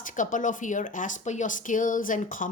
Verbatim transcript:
couple of years as per your skills and competence